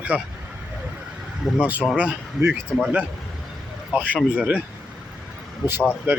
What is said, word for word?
Bundan sonra büyük ihtimalle akşam üzeri bu saatler